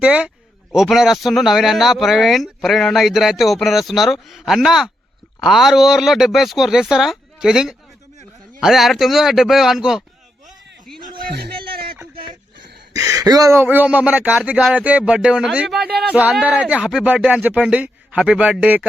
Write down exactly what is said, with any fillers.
అయితే ఓపెనర్ వస్తుండ్రు, నవీన్ అన్న ప్రవీణ్ ప్రవీణ్ అన్న ఇద్దరు అయితే ఓపెనర్ వస్తున్నారు. అన్న ఆరు ఓవర్ లో డెబ్బై స్కోర్ చేస్తారా చేసింగ్? అదే అరవై తొమ్మిది డెబ్బై అనుకో. ఇగో ఇగో మన కార్తీక్ గారు అయితే బర్త్డే ఉన్నది, సో అందరూ అయితే హ్యాపీ బర్త్డే అని చెప్పండి. Happy birthday.